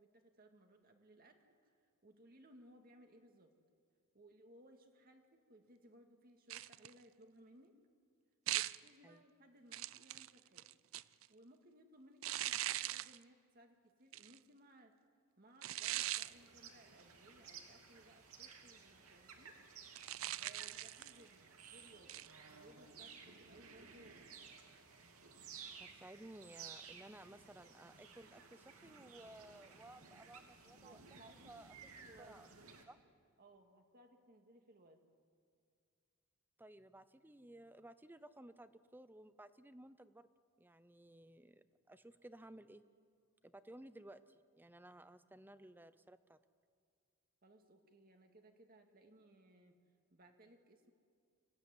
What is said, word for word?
بيتاخد ثلاث مرات قبل الاكل، وتقولي له ان هو بيعمل ايه بالظبط، وهو يشوف حالتك ويبتدي برده في شويه تحاليل هيطلبها منك لحد ما انت يعني ترتاحي. وممكن يطلب منك ان هي تساعدك كتير ان انت مع مع الدايت بقى بقى الادويه او الاكل بقى الصحي هتساعدني ان انا مثلا اكل اكل صحي وابقى بعمل رياضه وقتها عارفه اخس بسرعه، صح؟ اه هتساعدك تنزلي في الوزن. طيب ابعتيلي ابعتيلي الرقم بتاع الدكتور وابعتيلي المنتج برضه، يعني اشوف كده هعمل ايه. ابعتيهم لي دلوقتي، يعني انا هستنى الرساله بتاعتك. خلاص اوكي، انا كده كده هتلاقيني بعتلك اسم